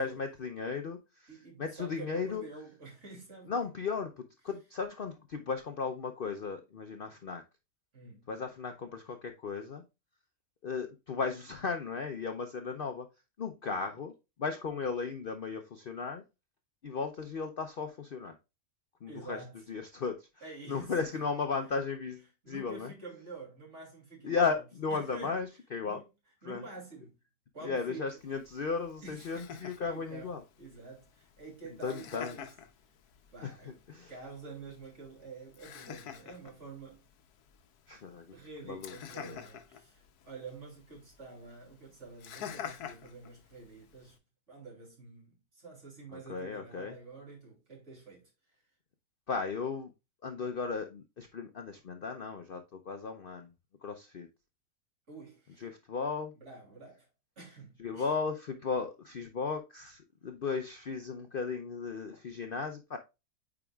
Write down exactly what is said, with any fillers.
gajo mete dinheiro, e, metes o dinheiro. Não, pior, puto. Quando, sabes quando tipo, vais comprar alguma coisa, imagina a FNAC, hum. tu vais à FNAC, compras qualquer coisa, uh, tu vais usar, não é? E é uma cena nova. No carro, vais com ele ainda meio a funcionar e voltas e ele está só a funcionar. Como Exato. O resto dos dias todos. É não parece que não há uma vantagem visível, não é? Fica melhor, no máximo fica yeah, melhor. Não anda mais, fica igual. No, no máximo. Yeah, deixaste quinhentos euros ou seiscentos e o carro vem igual. Exato. É que então, tá. Pá, carros é mesmo aquele. É, é, é uma forma ridícula. Olha, mas o que eu te estava, o que eu te estava a dizer é fazer umas corriditas. Anda a ver se me faço assim mais okay, okay. agora. E tu, o que é que tens feito? Pá, eu ando agora a experim- ando a experimentar, não, eu já estou quase há um ano no CrossFit. Ui. Joguei futebol. Bravo, bravo. Joguei bola, fui para, fiz boxe, depois fiz um bocadinho de. Fiz ginásio, pá.